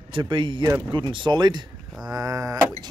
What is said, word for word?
to be um, good and solid, uh, which